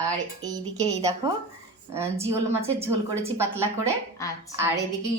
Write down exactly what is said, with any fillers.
আর এইদিকে এই দেখো জিওল মাছের ঝোল করেছি পাতলা করে। আর এদিকে